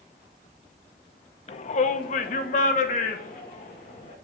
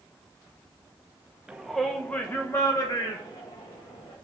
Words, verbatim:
All the humanities